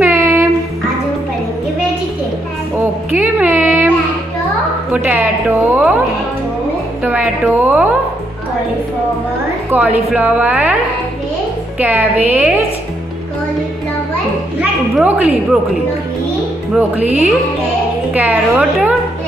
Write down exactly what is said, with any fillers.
Ma'am आज हम पढ़ेंगे vegetables. Okay ma'am. Potato, tomato, cauliflower, cauliflower, cabbage, broccoli, broccoli, broccoli, carrot,